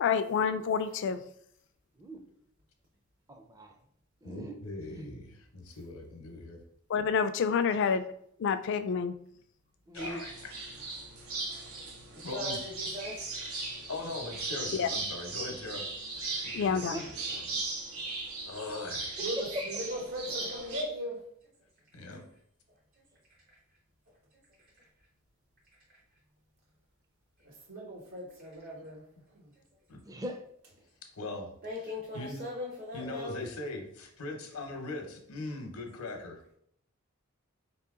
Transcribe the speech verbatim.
All right, one forty-two. All right. Hey, let's see what I can do here. Would have been over two hundred had it not pigged me. Mm. So, did you guys? Oh no, like Sarah said, yeah. I'm sorry. Go ahead, Sarah. Yeah, I'm done. All right. Yeah. Snuggle Fritz or whatever. Well, banking twenty-seven you, for that. You know, round. As they say, Fritz on a Ritz. Mmm, good cracker.